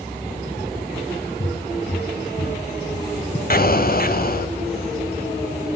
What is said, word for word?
(no speech)